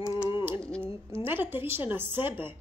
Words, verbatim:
ne date više na sebe.